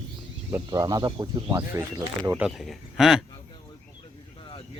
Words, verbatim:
But রানাদা প্রচুর মাছ পেয়েছিল তাহলে ওটা থেকে। হ্যাঁ